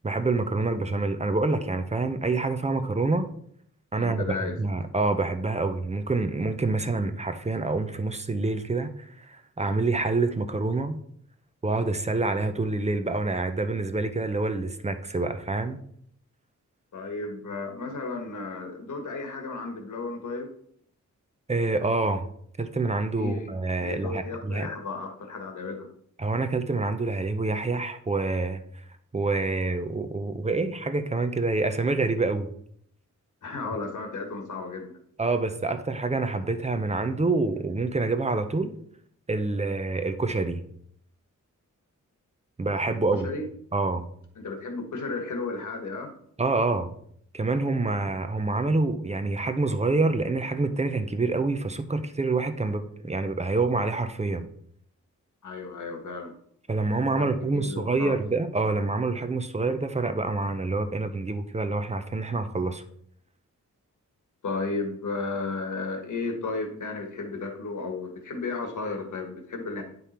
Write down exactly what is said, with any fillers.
بحب المكرونه البشاميل، انا بقول لك يعني فاهم، اي حاجه فيها مكرونه انا انت دايس. بحبها، اه بحبها قوي. ممكن ممكن مثلا حرفيا اقوم في نص الليل كده اعمل لي حله مكرونه واقعد اتسلى عليها طول الليل بقى وانا قاعد. ده بالنسبه لي كده اللي هو السناكس بقى، فاهم؟ طيب آه، مثلا آه، دقت اي حاجه من عند بلبن طيب؟ اه آه، اكلت من عنده. ايه آه ايه ايه اكتر حاجه لا، بقى، اكتر حاجه عجبتك؟ هو انا اكلت من عنده العليب ويحيح و و... و... وايه حاجه كمان كده، هي اسامي غريبه قوي. اه الاسماء بتاعتهم صعبه جدا. اه بس اكتر حاجه انا حبيتها من عنده وممكن اجيبها على طول، ال- الكشري، بحبه قوي. الكشري؟ اه انت بتحب الكشري الحلو والحادق ها؟ اه اه كمان هم هم عملوا يعني حجم صغير، لان الحجم التاني كان كبير قوي، فسكر كتير الواحد كان بب... يعني بيبقى هيغمى عليه حرفيا. ايوه ايوه فعلا. فلما هم عملوا لا الحجم جميل الصغير بصراحه. ده، اه لما عملوا الحجم الصغير ده فرق بقى معانا، اللي هو بقينا بنجيبه كده اللي هو احنا عارفين ان احنا هنخلصه. طيب آه، ايه طيب تاني بتحب تاكله، او بتحب ايه عصاير؟ طيب بتحب